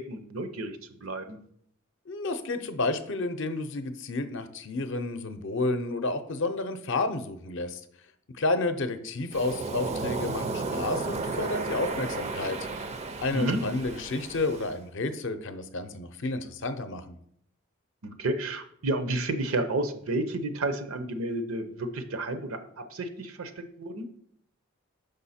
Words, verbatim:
und neugierig zu bleiben? Das geht zum Beispiel, indem du sie gezielt nach Tieren, Symbolen oder auch besonderen Farben suchen lässt. Kleine Detektivaufträge machen Spaß und fördern die Aufmerksamkeit. Eine Mhm. spannende Geschichte oder ein Rätsel kann das Ganze noch viel interessanter machen. Okay. Ja, und wie finde ich heraus, welche Details in einem Gemälde wirklich geheim oder absichtlich versteckt wurden?